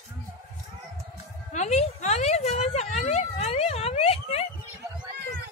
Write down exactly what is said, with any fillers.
Mami, mami, sama sang mami, mami, mami.